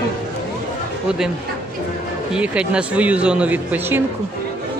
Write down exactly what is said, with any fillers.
Будемо їхати на свою зону відпочинку.